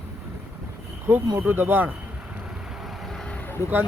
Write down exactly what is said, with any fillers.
ખૂબ મોટું દબાણ દુકાન